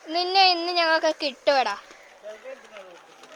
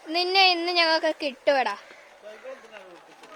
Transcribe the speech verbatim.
നിന്നെ ഇന്ന് ഞങ്ങൾക്ക് കിട്ടുവടാ.